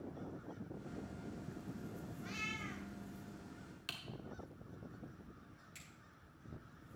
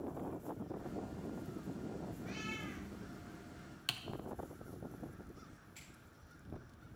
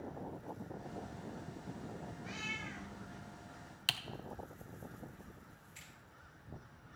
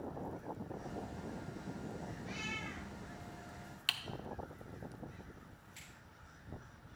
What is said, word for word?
(no speech)